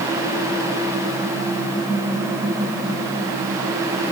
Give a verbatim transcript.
(no speech)